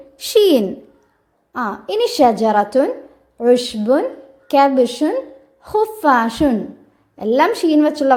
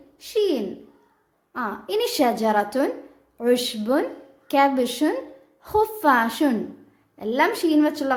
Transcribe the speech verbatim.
Sheen. ആ ഇനി ഷജറത്തുൻ, ഉഷ്ബുൻ, കബിഷുൻ, ഖുഫാഷുൻ എല്ലാം ഷീൻ വെച്ചുള്ള